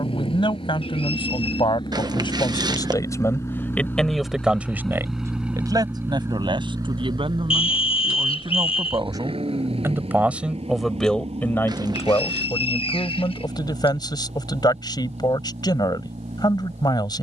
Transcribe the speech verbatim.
with no countenance on the part of responsible statesmen in any of the countries named. It led, nevertheless, to the abandonment of the original proposal and the passing of a bill in nineteen twelve for the improvement of the defences of the Dutch seaports generally, one hundred miles in